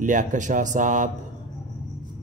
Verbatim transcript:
Liakasha Saab.